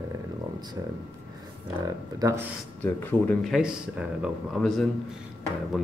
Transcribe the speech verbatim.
in the long term. Uh, but that's the Claude case uh, from Amazon. Uh,